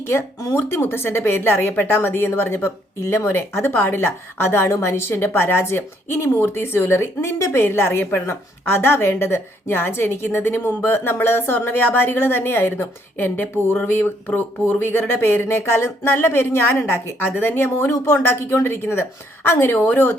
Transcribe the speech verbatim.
മൂർത്തി മുത്തശ്ശന്റെ പേരിൽ അറിയപ്പെട്ടാൽ മതി എന്ന് പറഞ്ഞപ്പോ ഇല്ല മോനെ, അത് പാടില്ല, അതാണ് മനുഷ്യന്റെ പരാജയം. ഇനി മൂർത്തി ജ്വല്ലറി നിന്റെ പേരിൽ അറിയപ്പെടണം, അതാ വേണ്ടത്. ഞാൻ ജനിക്കുന്നതിന് മുമ്പ് നമ്മള് സ്വർണ്ണ വ്യാപാരികൾ തന്നെയായിരുന്നു. എന്റെ പൂർവീ പൂർവികരുടെ പേരിനേക്കാളും നല്ല പേര് ഞാൻ ഉണ്ടാക്കി. അത് തന്നെയാ മോനും ഇപ്പൊ ഉണ്ടാക്കിക്കൊണ്ടിരിക്കുന്നത്. അങ്ങനെ ഓരോ